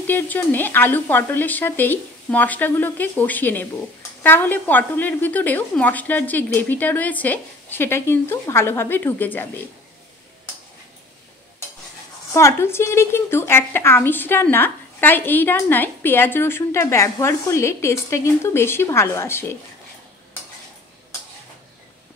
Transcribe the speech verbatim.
মিনিটের জন্য আলু পটলের সাথেই মশলাগুলোকে কষিয়ে নেব, তাহলে পটলের ভিতরেও মশলার যে গ্রেভিটা রয়েছে সেটা কিন্তু ভালোভাবে ঢুকে যাবে। পটল চিংড়ি কিন্তু একটা আমিষ রান্না, তাই এই রান্নায় পেঁয়াজ রসুনটা ব্যবহার করলে টেস্টটা কিন্তু বেশি ভালো আসে।